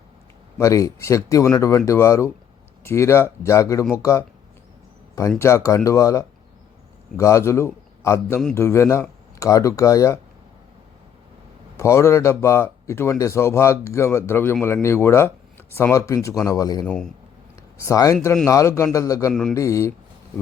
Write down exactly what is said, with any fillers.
మరి శక్తి ఉన్నటువంటి వారు చీర, జాకెట్ ముక్క, పంచా, కండువాల, గాజులు, అద్దం, దువ్వెన, కాటుకాయ, పౌడర్ డబ్బా ఇటువంటి సౌభాగ్య ద్రవ్యములన్నీ కూడా సమర్పించుకొనవలెను. సాయంత్రం నాలుగు గంటల దగ్గర నుండి